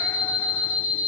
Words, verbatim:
(no speech)